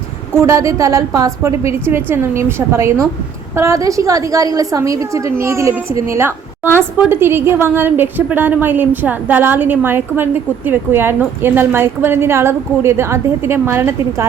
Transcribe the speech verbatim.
കൂടാതെ Talal passport പിടിച്ചുവെച്ചെന്നും നിമിഷ പറയുന്നു. പ്രാദേശിക അധികാരികളെ സമീപിച്ചിട്ട് നീതി ലഭിച്ചിരുന്നില്ല. പാസ്പോർട്ട് തിരികെ വാങ്ങാനും രക്ഷപ്പെടാനുമായി നിമിഷ ദലാലിനെ മയക്കുമരുന്ന് കുത്തിവെക്കുകയായിരുന്നു. എന്നാൽ മയക്കുമരുന്നിന്റെ അളവ് കൂടിയത് അദ്ദേഹത്തിന്റെ മരണത്തിന്